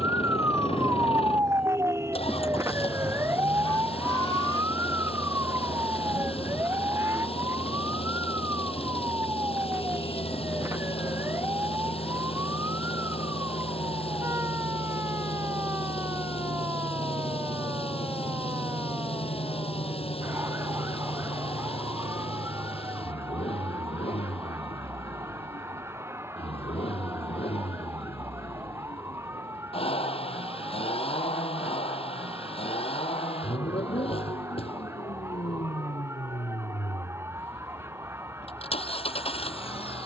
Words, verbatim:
(no speech)